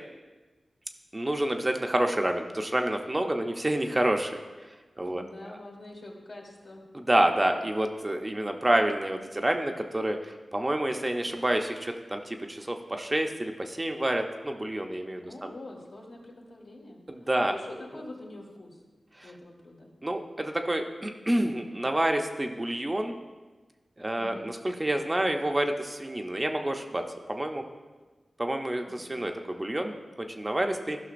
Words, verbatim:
нужен обязательно хороший рамен, потому что раменов много, но не все они хорошие. Вот. Да, важно еще качество. Да, да, и вот э, именно правильные вот эти рамены, которые, по-моему, если я не ошибаюсь, их что-то там типа часов по шесть или по семь варят, ну, бульон я имею в виду сам. Ого, сложное приготовление. А Да, что такой вот у нее вкус у этого блюда? ну, это такой наваристый бульон. Э, Мгм. Насколько я знаю, его варят из свинины, но я могу ошибаться. По-моему, по-моему, это свиной такой бульон, очень наваристый.